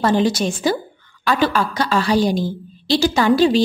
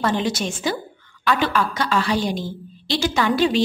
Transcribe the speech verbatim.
పనులు చేస్తూ అటు అక్క అహల్యని ఇటు తండ్రి